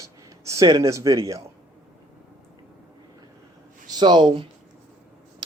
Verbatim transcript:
said in this video. So